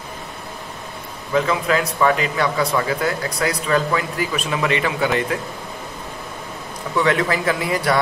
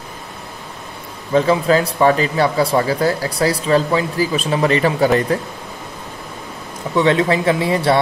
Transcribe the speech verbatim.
Welcome friends, part eight में आपका स्वागत है। Exercise twelve point three question number eight हम कर रहे थे। आपको वैल्यू फाइंड करनी है जहाँ